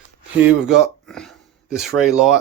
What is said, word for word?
Here we've got this free light